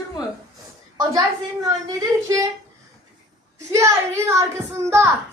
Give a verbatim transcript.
Acar senin nedir ki? Şu yerin arkasında.